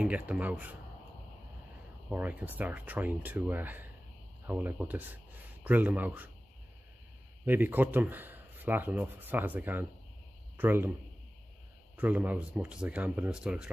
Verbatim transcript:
and get them out, or I can start trying to uh, how will I put this, drill them out. Maybe cut them flat enough, as flat as I can, drill them, drill them out as much as I can, but in a stud extractor.